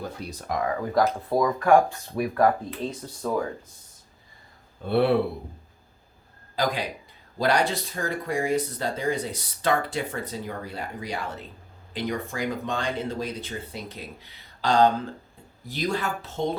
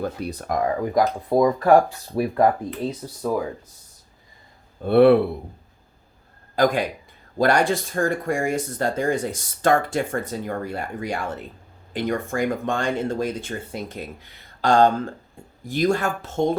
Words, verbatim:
what these are. We've got the Four of Cups. We've got the Ace of Swords. Oh. Okay. What I just heard, Aquarius, is that there is a stark difference in your rea- reality, in your frame of mind, in the way that you're thinking. Um, you have pulled